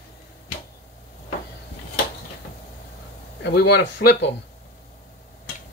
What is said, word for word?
And we want to flip them.